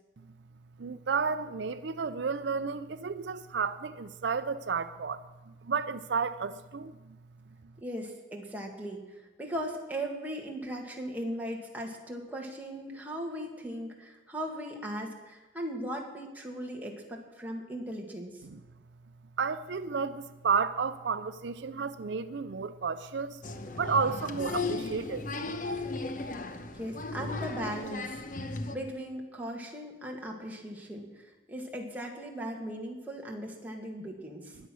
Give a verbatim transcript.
Then maybe the real learning isn't just happening inside the chatbot, but inside us too. Yes, exactly. Because every interaction invites us to question how we think, how we ask, and what we truly expect from intelligence. I feel like this part of conversation has made me more cautious, but also more appreciative. Yes, and the balance between caution and appreciation is exactly where meaningful understanding begins.